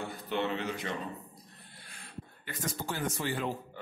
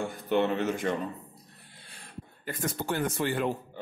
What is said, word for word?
to nevydržel, no. Jak jste spokojen se svojí hrou?